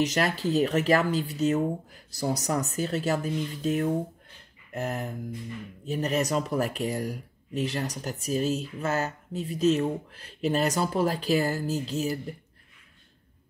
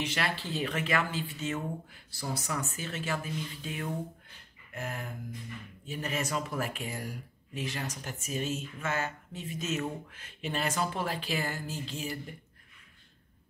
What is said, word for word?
Les gens qui regardent mes vidéos sont censés regarder mes vidéos. Euh, il y a une raison pour laquelle les gens sont attirés vers mes vidéos. Il y a une raison pour laquelle mes guides